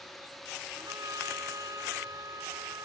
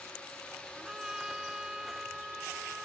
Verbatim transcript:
(no speech)